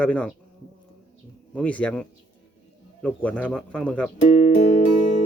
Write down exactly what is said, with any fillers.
ครับพี่น้องไม่มีเสียงรบกวนนะครับฟังมึงครับ